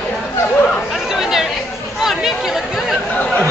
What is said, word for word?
I'm doing there. Oh, Nick, you look good.